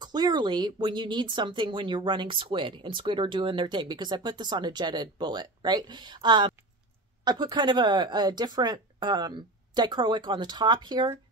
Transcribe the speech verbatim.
clearly when you need something when you're running squid and squid are doing their thing, because I put this on a jetted bullet, right? Um, I put kind of a, a different um, dichroic on the top here